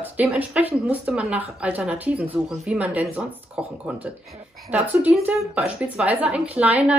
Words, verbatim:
Dementsprechend musste man nach Alternativen suchen, wie man denn sonst kochen konnte. Dazu diente beispielsweise ein kleiner